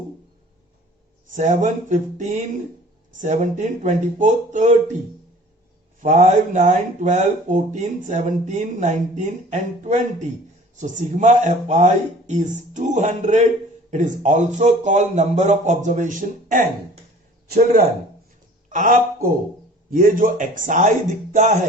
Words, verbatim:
seven, fifteen, seventeen, twenty-four, thirty, five, nine, twelve, fourteen, seventeen, nineteen and twenty. So sigma Fi is two hundred. It is also called number of observation n. Children, आपको ये जो xi दिखता है